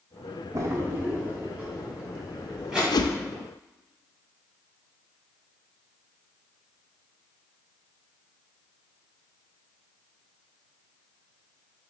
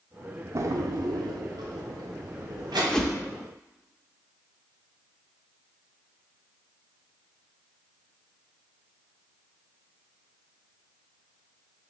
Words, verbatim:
(no speech)